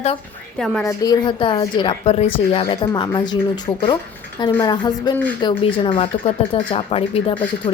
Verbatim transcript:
તો ત્યાં મારા દેર હતા, જે રાપર રહે છે, એ આવ્યા હતા, મામાજીનો છોકરો અને મારા હસબન્ડ. તો બે જણા વાતો કરતા હતા, ચા પાણી પીધા, પછી થોડી